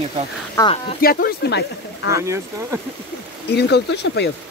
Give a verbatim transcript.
А, тебя тоже снимать? А. Конечно. Иринка точно поет?